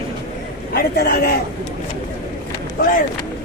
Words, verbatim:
அடுத்ததாக